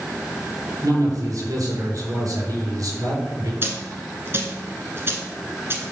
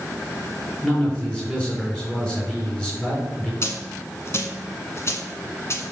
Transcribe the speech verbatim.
None of these visitors was at ease, but